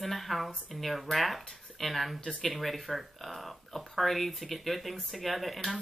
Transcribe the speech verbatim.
in the house and they're wrapped, and I'm just getting ready for uh, a party to get their things together, and I'm